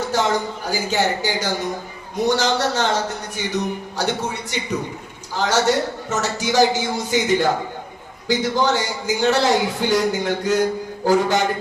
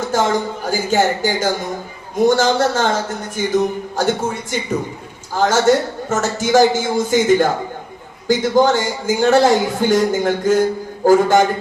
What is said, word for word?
ആളും അതെനിക്ക് ഇരട്ടിയായിട്ട് തന്നു. മൂന്നാമത്തെ നാൾ അതെന്ത് ചെയ്തു, അത് കുഴിച്ചിട്ടു. ആളത് പ്രൊഡക്റ്റീവായിട്ട് യൂസ് ചെയ്തില്ല. അപ്പൊ ഇതുപോലെ നിങ്ങളുടെ ലൈഫിൽ നിങ്ങൾക്ക് ഒരുപാട്